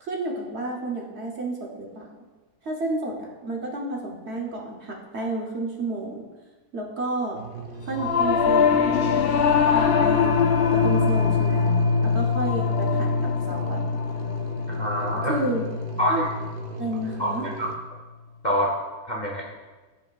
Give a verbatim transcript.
ขึ้นอยู่กับว่าคุณอยากได้เส้นสดหรือเปล่าถ้าเส้นสดอ่ะมันก็ต้องผสมแป้งก่อนผักแป้งครึ่งชั่วโมงแล้วก็ค่อยมาปรุงเส้นปรุงเส้นใช่ไหมแล้วก็ค่อยไปผัดกับซอสคืออะไรนะคะซอสทำยังไง